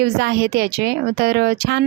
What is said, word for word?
आहेत याचे. तर छान